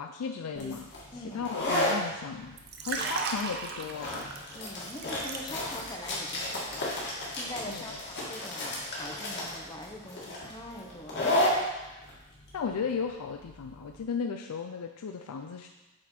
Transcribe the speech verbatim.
滑梯之类的嘛，其他我没有印象。好像商场也不多。嗯，那个时候商场本来也就少了，现在的商场这种条件的玩的东西太多了。但我觉得也有好的地方吧，我记得那个时候那个住的房子是